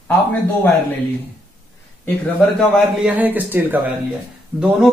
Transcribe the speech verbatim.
आपने दो वायर ले लिए हैं, एक रबर का वायर लिया है, एक स्टील का वायर लिया है, दोनों